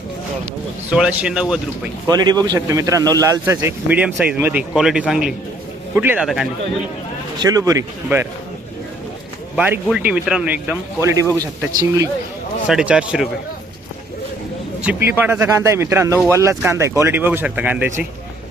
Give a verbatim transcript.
सोळाशे नव्वद रुपये. क्वालिटी बघू शकतो मित्रांनो, लालचाच आहे, मीडियम साईज मध्ये, क्वालिटी चांगली. कुठले दादा कांदे? शेलूपुरी. बर, बारीक गुलटी मित्रांनो, एकदम क्वालिटी बघू शकता. चिंगळी साडेचारशे रुपये. चिपली पाटाचा कांदा आहे मित्रांनो, वल्लाच कांदा आहे, क्वालिटी बघू शकता कांद्याची.